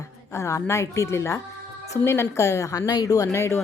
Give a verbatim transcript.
ಅನ್ನ ಇಟ್ಟಿರಲಿಲ್ಲ. ಸುಮ್ಮನೆ ನಾನು ಕ ಅನ್ನ ಇಡು ಅನ್ನ ಇಡು